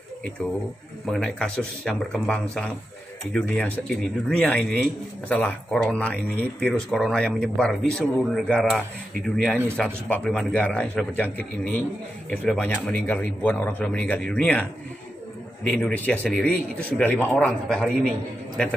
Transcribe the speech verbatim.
itu mengenai kasus yang berkembang di dunia ini. Di dunia ini, masalah corona ini, virus corona yang menyebar di seluruh negara di dunia ini, seratus empat puluh lima negara yang sudah berjangkit ini, yang sudah banyak meninggal, ribuan orang sudah meninggal di dunia. Di Indonesia sendiri itu sudah lima orang sampai hari ini. Dan